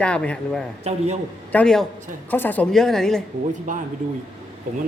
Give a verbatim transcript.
เจ้าไหมฮะหรือว่าเจ้าเดียวเจ้าเดียวใช่เขาสะสมเยอะขนาดนี้เลยโอ้ยที่บ้านไปดูอีกผม